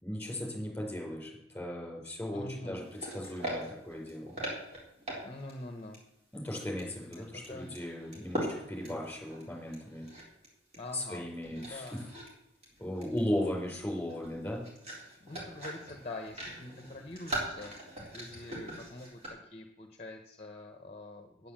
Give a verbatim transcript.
Ничего с этим не поделаешь. Это всё очень даже Мгм. предсказуемое такое дело. Ну-ну-ну. Ну, то, что имеется в виду, да, то, что Это люди немножечко перебарщивают моментами Ага, своими да. у уловами, шуловами, да? Ну, как говорится, да, если это не контролируется, люди как могут, такие, получается, а, выл